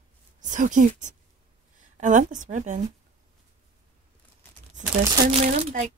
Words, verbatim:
So cute. I love this ribbon. So this her random bag